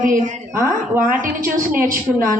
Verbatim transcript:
వాటిని చూసి నేర్చుకున్నాను.